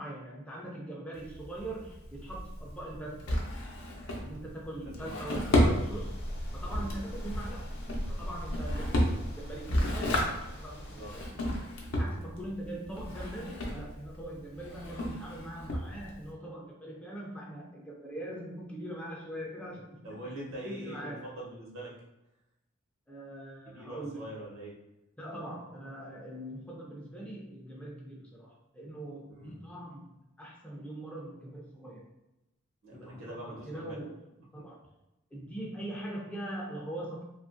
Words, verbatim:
يعني انت عندك الجمبري الصغير بيتحط في اطباق الباستا، انت تاكل باستا وصوص، فطبعا انت هتاكل بمعلقه، فطبعا انت الجمبري الصغير عكس ما تكون انت جايب طبق جمبري، هنا طبق الجمبري بقى هنتعامل معاه معاه ان هو طبق جمبري فعلا، فاحنا الجمبريه لازم تكون كبيره معانا شويه كده عشان طب قول لي انت ايه تمشي ايه معانا. المفضل بالنسبه لك؟ أه كبير ولا هقول لك. صغير ولا ايه؟ لا طبعا انا المفضل بالنسبه لي الجمبري الكبير بصراحه، لانه ليه طعم احسن مليون مره من الجمبري الصغير. لا، بيبقى انا كده بقى ما مسكر انت كده، سؤال بقى. وطبعا اديني في اي حاجه فيها لغواصه